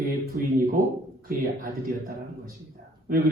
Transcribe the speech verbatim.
그의 부인이고 그의 아들이었다는 것입니다. 왜